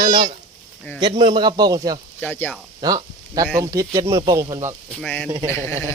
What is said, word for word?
เนาะเจ็ดมือมันก็โป่งเชียวเจ้าเจ้าเนาะตัดผมผิดเจ็ดมือโป่งเพิ่นบอกแม่น